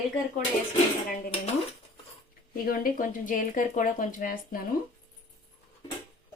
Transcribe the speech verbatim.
జీలకర్ర కూడా వేసుకుంటానండి నేను. ఇగోండి కొంచెం జీలకర్ర కూడా కొంచెం వేస్తున్నాను.